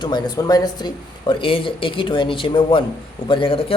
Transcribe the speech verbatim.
to minus one minus three और as एक ही to है, नीचे में वन, ऊपर जाएगा तो क्या